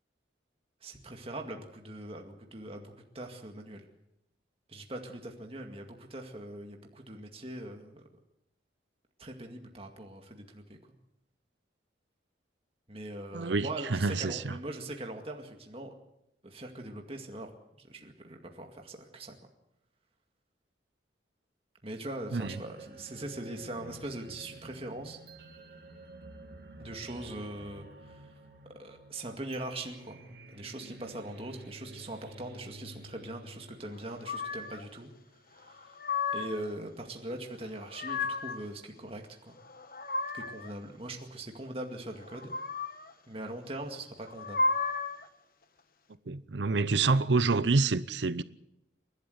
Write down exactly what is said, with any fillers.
C'est préférable à beaucoup de, à beaucoup de, à beaucoup de taf euh, manuel. Je dis pas tous les tafs manuels, mais il y a beaucoup de taf, euh, il y a beaucoup de métiers euh, très pénibles par rapport au fait d'être développé, quoi. Mais euh, Oui, moi, je sais qu'à c'est long, mais sûr. moi, je sais qu'à long terme, effectivement, faire que développer, c'est mort. Je, je, je vais pas pouvoir faire ça, que ça, quoi. Mais tu vois, enfin, je sais Ouais. pas, c'est c'est- c'est- c'est un espèce de tissu de préférence, de choses. Euh, c'est un peu une hiérarchie, quoi. Il y a des choses qui passent avant d'autres, des choses qui sont importantes, des choses qui sont très bien, des choses que tu aimes bien, des choses que tu n'aimes pas du tout. Et euh, à partir de là, tu fais ta hiérarchie et tu trouves euh, ce qui est correct, quoi. Ce qui est convenable. Moi, je trouve que c'est convenable de faire du code, mais à long terme, ce sera pas convenable. Non, mais tu sens qu'aujourd'hui, c'est c'est bien.